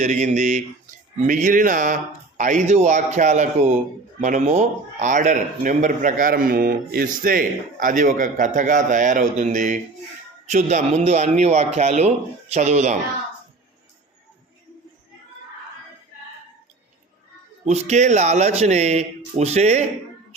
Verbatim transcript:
జరిగింది. మిగిలిన ఐదు వాక్యాలకు మనము ఆర్డర్ నెంబర్ ప్రకారము ఇస్తే అది ఒక కథగా తయారవుతుంది. చూద్దాం. ముందు అన్ని వాక్యాలు చదువుదాం. उसके लालच ने उसे